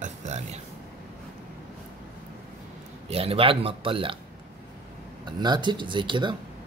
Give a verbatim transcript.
الثانية. يعني بعد ما تطلع الناتج زي كده